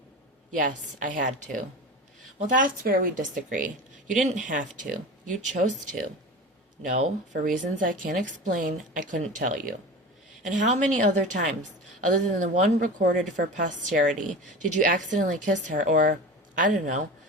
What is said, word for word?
Yes, I had to. Well, that's where we disagree. You didn't have to. You chose to. No, for reasons I can't explain, I couldn't tell you. And how many other times, other than the one recorded for posterity, did you accidentally kiss her or, I don't know,